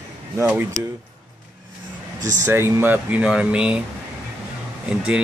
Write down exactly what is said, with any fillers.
No, we do. Just set him up, you know what I mean? And then